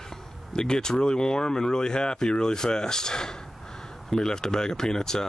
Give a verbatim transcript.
it gets really warm and really happy really fast. Let me lift a bag of peanuts out.